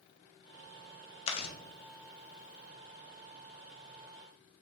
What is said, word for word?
(no speech)